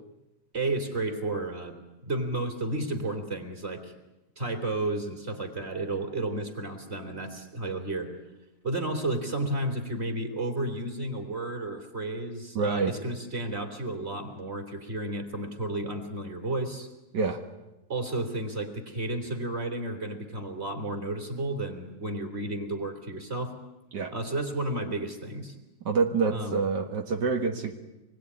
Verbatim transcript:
A, it's great for uh, the most, the least important things like typos and stuff like that. It'll it'll mispronounce them, and that's how you'll hear. But then also, like sometimes if you're maybe overusing a word or a phrase, right. uh, it's going to stand out to you a lot more if you're hearing it from a totally unfamiliar voice. Yeah. Also, things like the cadence of your writing are going to become a lot more noticeable than when you're reading the work to yourself. Yeah. Uh, so that's one of my biggest things. Oh, that that's um, uh, that's a very good suggestion.